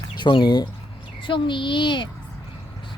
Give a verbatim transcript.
ช่วงนี้ช่วงนี้